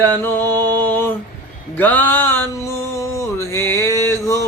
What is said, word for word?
গান মুর হে